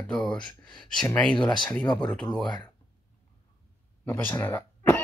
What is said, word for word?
dos. Se me ha ido la saliva por otro lugar. No pasa nada.